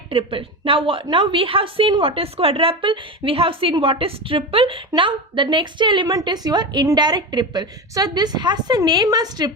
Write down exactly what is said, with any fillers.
triple. Now what? Now we have seen what is quadruple. We have seen what is triple. Now the next element is your indirect triple. So this has a name as triple.